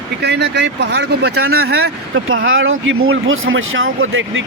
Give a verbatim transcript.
कि कहीं ना कहीं पहाड़ को बचाना है तो पहाड़ों की मूलभूत समस्याओं को देखने